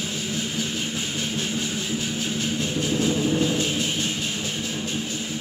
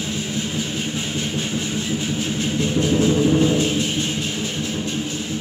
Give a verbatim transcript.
(no speech)